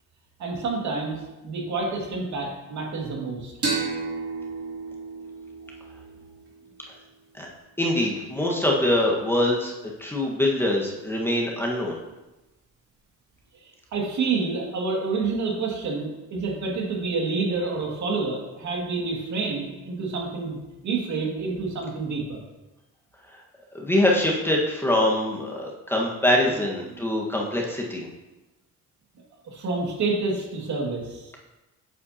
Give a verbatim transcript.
And sometimes the quietest impact matters the most. Indeed, most of the world's true builders remain unknown. I feel our original question, is it better to be a leader or a follower, had been reframed into something reframed into something deeper. We have shifted from uh, comparison to complexity. From status to service.